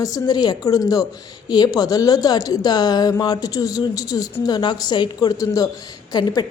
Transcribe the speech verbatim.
సుందరి ఎక్కడుందో, ఏ పొదల్లో దాటి దా మాటు చూసి ఉంచి చూస్తుందో, నాకు సైట్ కొడుతుందో కనిపెట్ట